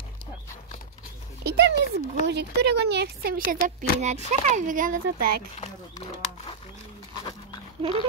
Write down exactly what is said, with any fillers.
I tam jest guzik, którego nie chce mi się zapinać. Haha, wygląda to tak.